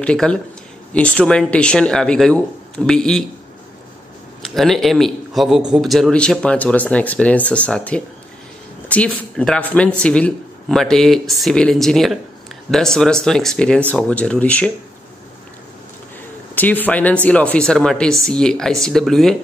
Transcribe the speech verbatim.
Electrical instrumentation આવી ગયું, BE અને એમઈ હોવું ખૂબ જરૂરી છે પાંચ વર્ષના એક્સપિરિયન્સ સાથે. ચીફ ડ્રાફ્ટમેન સિવિલ માટે સિવિલ એન્જિનિયર દસ વર્ષનો એક્સપિરિયન્સ હોવો જરૂરી છે. ચીફ ફાઇનાન્શિયલ ઓફિસર માટે સીએ આઈસીડબ્લ્યુએ